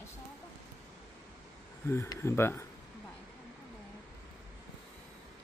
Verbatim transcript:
À, bạn